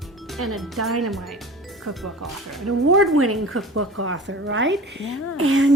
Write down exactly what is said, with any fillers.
and a dynamite cookbook author, an award-winning cookbook author, right? Yeah. And